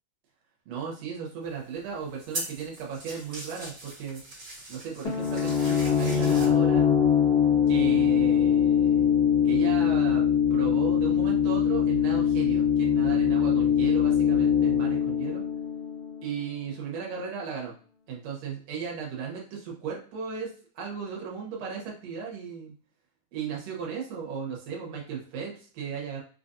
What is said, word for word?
No, sí, esos super atletas o personas que tienen capacidades muy raras, porque, no sé, por ejemplo, hay una nadadora que, que ella probó de un momento a otro el nado genio, que es nadar en agua con hielo, básicamente, en mares con hielo, y su primera carrera la ganó. Entonces, ella naturalmente, su cuerpo es algo de otro mundo para esa actividad y, y nació con eso, o no sé, pues Michael Phelps, que haya